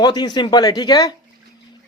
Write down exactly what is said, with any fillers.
बहुत ही सिंपल है, ठीक है।